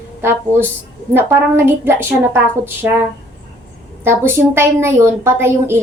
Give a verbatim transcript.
Tapos, na, parang nagitla siya, natakot siya. Tapos yung time na yun, patay yung ilaw.